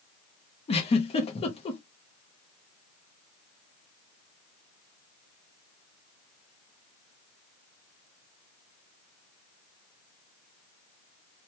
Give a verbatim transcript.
(no speech)